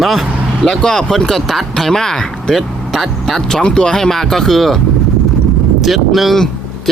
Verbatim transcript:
เนาะแล้วก็เพิ่นก็ตัดให้มาเด็ดตัดตัดสองตัวให้มาก็คือเจ็ดหนึ่ง